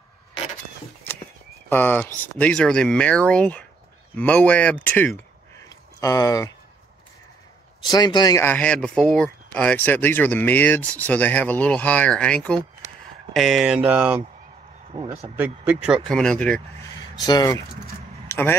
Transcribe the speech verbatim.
Uh, these are the Merrell Moab two. Uh, same thing I had before, uh, except these are the mids, so they have a little higher ankle. And, um, oh, that's a big, big truck coming out there. So, I've had